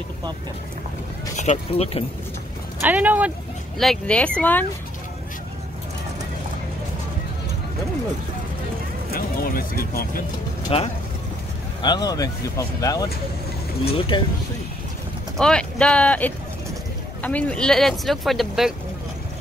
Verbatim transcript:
The pumpkin. Start looking. I don't know what, like this one? That one looks, I don't know what makes a good pumpkin. Huh? I don't know what makes a good pumpkin. That one? You look at it and see. Or the, it, I mean, let's look for the big,